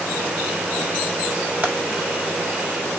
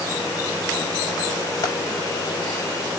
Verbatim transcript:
(no speech)